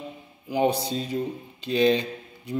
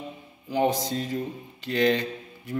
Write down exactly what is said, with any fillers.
um auxílio que é de